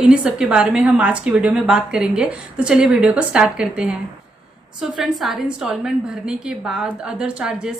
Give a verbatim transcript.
इन्हीं सब के बारे में हम आज की वीडियो में बात करेंगे। तो चलिए वीडियो को स्टार्ट करते हैं। सो फ्रेंड्स, सारे इंस्टॉलमेंट भरने के बाद अदर चार्जेस